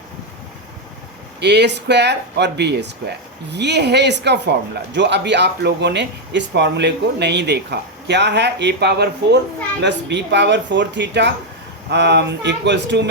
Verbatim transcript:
ए square और B square. ये है इसका फॉर्मूला जो अभी आप लोगों ने इस फॉर्मूले को नहीं देखा। क्या है? ए power four plus B power four theta equals to